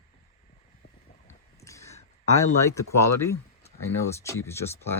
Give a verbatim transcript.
I like the quality. I know it's cheap, it's just plastic.